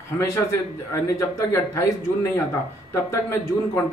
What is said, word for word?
हमेशा से, जब तक अट्ठाईस जून नहीं आता तब तक मैं जून कॉन्ट्रैक्ट